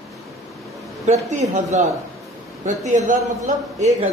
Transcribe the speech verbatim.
प्रति हजार, प्रति हजार मतलब एक हजार